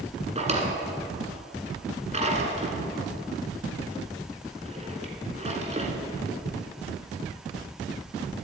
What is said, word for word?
(no speech)